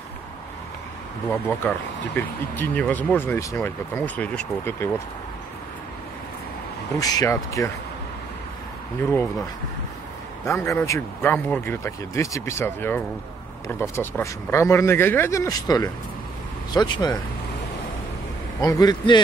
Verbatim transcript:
Блаблакар. Теперь идти невозможно и снимать, потому что идешь по вот этой вот брусчатке. Неровно. Там, короче, гамбургеры такие, двести пятьдесят. Я у продавца спрашиваю, мраморная говядина, что ли? Сочная? Он говорит, не.